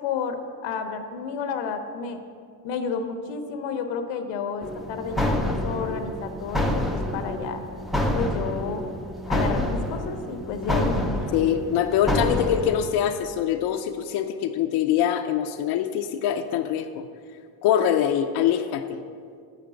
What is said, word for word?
por hablar conmigo, la verdad me, me ayudó muchísimo. Yo creo que yo esta tarde ya me paso a organizar todo para ya pues yo agarrar mis cosas y pues ya. Sí, no hay peor trámite que el que no se hace, sobre todo si tú sientes que tu integridad emocional y física está en riesgo. Corre de ahí, aléjate.